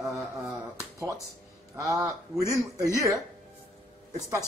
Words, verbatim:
uh, uh, pot. Uh, within a year, it starts